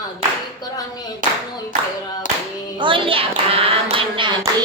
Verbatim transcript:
દીકરાને જનોઈ ફેરાવે ઓલ્યા બ્રાહ્મણના